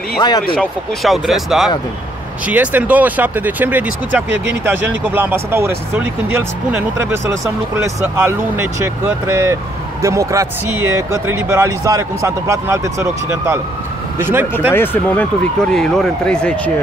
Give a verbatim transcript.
Și-au făcut și-au dres, da? Și este în douăzeci și șapte decembrie discuția cu Evgeni Tajelnikov la ambasada U R S S-ului, când el spune nu trebuie să lăsăm lucrurile să alunece către democrație, către liberalizare, cum s-a întâmplat în alte țări occidentale. Deci noi putem... Și mai este momentul victoriei lor în treizeci